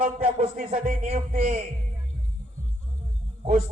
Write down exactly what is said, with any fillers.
त्या कुस्तीसाठी नियुक्ती